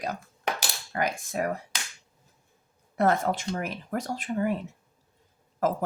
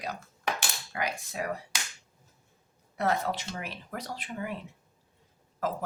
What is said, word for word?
Go. All right, so oh, that's ultramarine. Where's ultramarine? Oh,